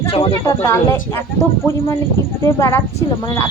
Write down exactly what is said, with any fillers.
ডালে এত পরিমাণে পিঁপড়ে বেড়াচ্ছিল, মানে